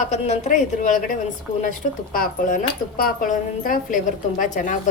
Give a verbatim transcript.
ಹಾಕಿದ ನಂತರ ಇದ್ರ ಒಳಗಡೆ ಒಂದು ಸ್ಪೂನ್ ಅಷ್ಟು ತುಪ್ಪ ಹಾಕೊಳ್ಳೋಣ. ತುಪ್ಪ ಹಾಕೊಳ್ಳೋದ್ರಿಂದ ಫ್ಲೇವರ್ ತುಂಬ ಚೆನ್ನಾಗಿ